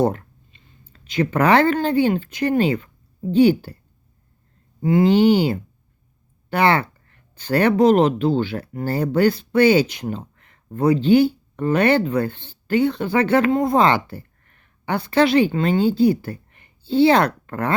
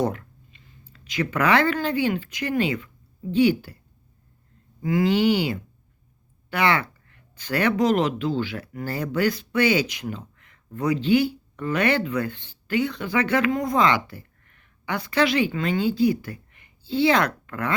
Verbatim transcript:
Чи правильно він вчинив, діти? Ні. Так, це було дуже небезпечно. Водій ледве встиг загальмувати. А скажіть мені, діти, як правильно